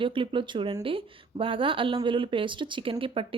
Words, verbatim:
Video క్లిప్లో చూడండి. బాగా అల్లం వెల్లుల్లి పేస్ట్ చికెన్కి పట్టి